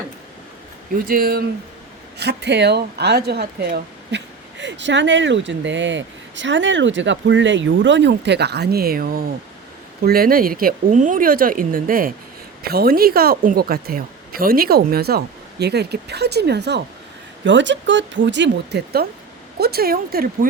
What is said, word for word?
요즘 핫해요. 아주 핫해요. 샤넬 로즈인데 샤넬 로즈가 본래 요런 형태가 아니에요. 본래는 이렇게 오므려져 있는데 변이가 온 것 같아요. 변이가 오면서 얘가 이렇게 펴지면서 여지껏 보지 못했던 꽃의 형태를 보여